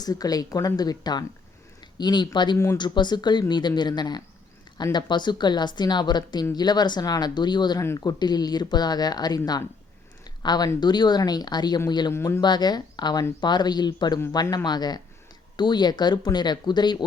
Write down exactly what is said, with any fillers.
பசுக்களை கொணர்ந்து விட்டான். இனி பதிமூன்று பசுக்கள் மீதமிருந்தன. அந்த பசுக்கள் அஸ்தினாபுரத்தின் இளவரசனான துரியோதனன் கொட்டிலில் இருப்பதாக அறிந்தான். அவன் துரியோதனனை அறிய முயலும் முன்பாக அவன் பார்வையில் படும் வண்ணமாக தூய கருப்பு நிற குதிரை